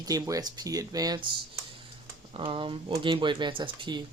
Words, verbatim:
Game Boy S P Advance, um, or Game Boy Advance S P.